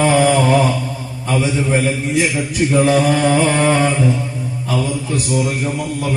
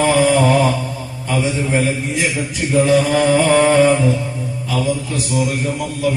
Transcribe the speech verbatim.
അവര് വിലങ്ങിയ കക്ഷികളാണ്. അവർക്ക് സ്വർഗം അല്ലാഹു